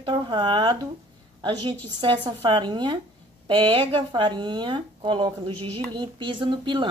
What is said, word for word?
torrado, a gente cessa a farinha, pega a farinha, coloca no gergelim e pisa no pilão.